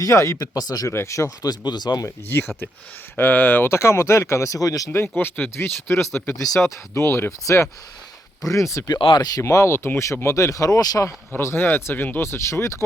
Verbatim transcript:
Я і під пасажира, якщо хтось буде з вами їхати. Е, отака моделька на сьогоднішній день коштує дві тисячі чотириста п'ятдесят доларів. Це, в принципі, архі мало, тому що модель хороша, розганяється він досить швидко.